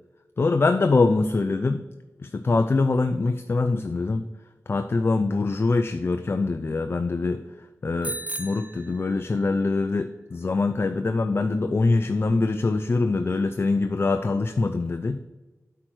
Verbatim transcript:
Doğru, ben de babama söyledim. İşte tatile falan gitmek istemez misin dedim. Tatil falan burjuva işi Görkem dedi ya. Ben dedi e, moruk dedi böyle şeylerle dedi zaman kaybedemem. Ben dedi on yaşımdan beri çalışıyorum dedi. Öyle senin gibi rahat alışmadım dedi.